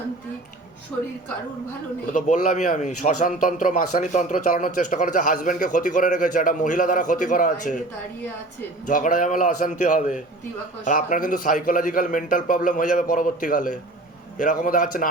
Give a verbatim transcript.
শরীর কারুর ভালো নেই। তো বললামই আমি, শ্মশান তন্ত্র মাসানি তন্ত্র চালানোর চেষ্টা করেছে, হাজবেন্ডকে ক্ষতি করে রেখেছে, একটা মহিলা দ্বারা ক্ষতি করা আছে, ঝগড়া ঝামেলা অশান্তি হবে, আর আপনার কিন্তু সাইকোলজিক্যাল মেন্টাল প্রবলেম হয়ে যাবে পরবর্তীকালে, এরকমও দেখাচ্ছে না।